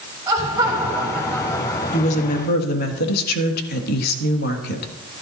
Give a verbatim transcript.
He was a member of the Methodist Church at East Newmarket.